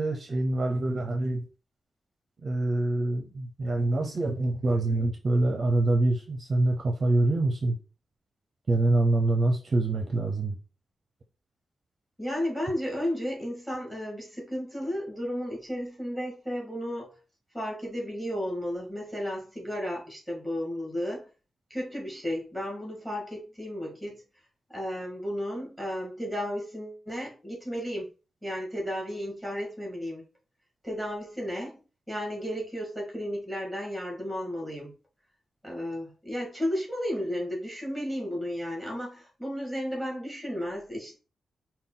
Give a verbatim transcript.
şeyin var böyle hani e, yani nasıl yapmak lazım? Hiç böyle arada bir sen de kafa yoruyor musun? Genel anlamda nasıl çözmek lazım? Yani bence önce insan e, bir sıkıntılı durumun içerisindeyse bunu fark edebiliyor olmalı. Mesela sigara işte bağımlılığı kötü bir şey. Ben bunu fark ettiğim vakit e, bunun e, tedavisine gitmeliyim. Yani tedaviyi inkar etmemeliyim. Tedavisi ne? Yani gerekiyorsa kliniklerden yardım almalıyım. Ee, yani çalışmalıyım üzerinde, düşünmeliyim bunun yani. Ama bunun üzerinde ben düşünmez, işte